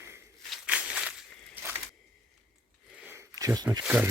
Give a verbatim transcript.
чесно кажучи.